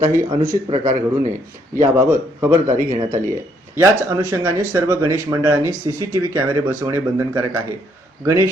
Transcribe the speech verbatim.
काही अनुचित प्रकार घडू नये याबाबत खबरदारी घेण्यात आली आहे। याच अनुषंगाने सर्व गणेश मंडळांनी सीसीटीव्ही कॅमेरे बसवणे बंधनकारक आहे। गणेश